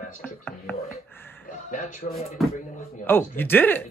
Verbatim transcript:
New York. Naturally, I didn't bring them with me. Oh, you did it!